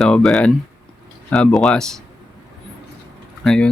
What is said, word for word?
Tama ba yan? Ah, bukas. Ayun.